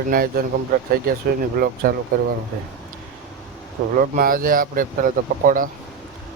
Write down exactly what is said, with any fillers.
આયોજન કમ્પ્લીટ થઈ ગયા છે ને બ્લોગ ચાલુ કરવાનો છે. તો બ્લોગમાં આજે આપણે પહેલાં તો પકોડા